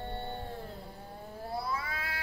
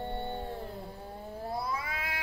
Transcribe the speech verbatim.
(no speech)